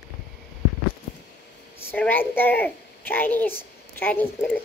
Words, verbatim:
Surrender! Chinese, Chinese military.